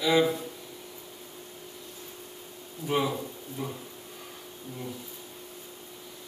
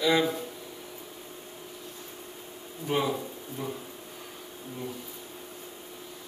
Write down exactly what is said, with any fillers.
Ờ... Vâng, vâng, vâng.